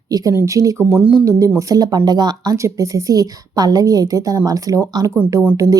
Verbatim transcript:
ఇక నుంచి నీకు మున్ముందుంది ముసళ్ళ పండగ అని చెప్పేసేసి పల్లవి అయితే తన మనసులో అనుకుంటూ ఉంటుంది.